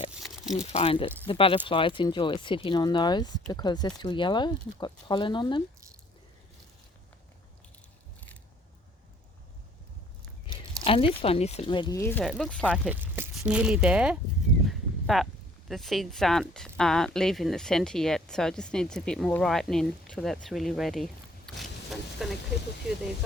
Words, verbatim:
And you find that the butterflies enjoy sitting on those because they're still yellow. They've got pollen on them. And this one isn't ready either. It looks like it, it's nearly there, but the seeds aren't uh, leaving the centre yet, so it just needs a bit more ripening till that's really ready. So I'm just going to clip a few of these